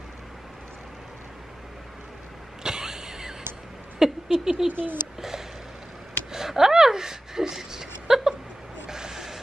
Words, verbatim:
Ah!